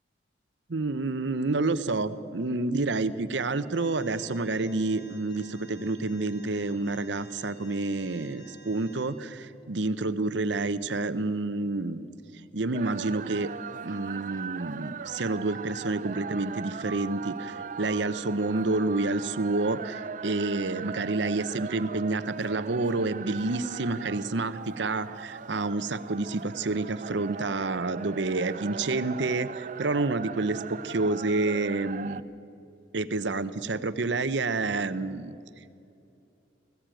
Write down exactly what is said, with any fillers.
Mm, non lo so, mm, direi più che altro adesso magari di, mm, visto che ti è venuta in mente una ragazza come spunto, di introdurre lei, cioè, mm, io mi immagino che, mm, siano due persone completamente differenti. Lei ha il suo mondo, lui ha il suo, e magari lei è sempre impegnata per lavoro, è bellissima, carismatica, ha un sacco di situazioni che affronta dove è vincente, però non una di quelle spocchiose mm, e pesanti, cioè proprio lei è,